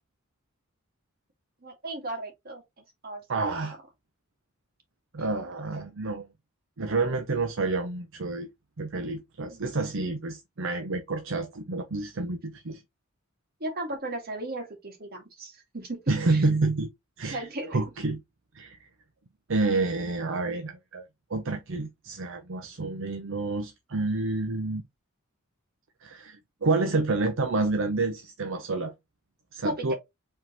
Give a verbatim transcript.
Incorrecto, es Ah, Arsenal. ah, no. Realmente no sabía mucho de, de películas. Esta sí, pues me, me corchaste, me la pusiste muy difícil. Yo tampoco lo sabía, así que sigamos. No te Ok. preocupes. Eh, a ver, a ver, a ver. Otra que sea más o menos. mm, ¿Cuál es el planeta más grande del sistema solar? Júpiter. ¿Saturno?